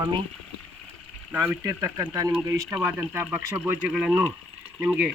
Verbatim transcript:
ಸ್ವಾಮಿ, ನಾವಿಟ್ಟಿರ್ತಕ್ಕಂಥ ನಿಮಗೆ ಇಷ್ಟವಾದಂಥ ಭಕ್ಷ್ಯ ಭೋಜ್ಯಗಳನ್ನು ನಿಮಗೆ